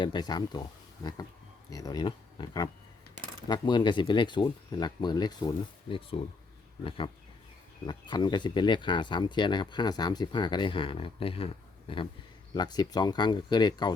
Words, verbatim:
เดินไปสามตัวนะครับเนี่ยตัวนี้เนาะนะครับหลักหมื่นก็สิเป็นเลขศูนย์หลักหมื่นเลขศูนย์เลขศูนย์นะครับหลักพันก็สิเป็นเลขห้าสามเทียนนะครับห้าสามสิบห้าก็ได้ห้านะครับได้ห้านะครับหลักสิบสองครั้งก็คือเลขเก้า